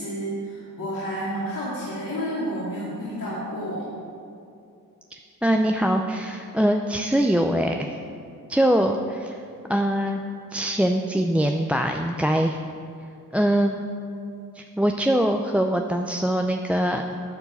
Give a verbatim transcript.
实我还蛮好奇的，因为我没有遇到过。啊，你好，呃，其实有诶，就呃前几年吧，应该，嗯、我就和我当时候那个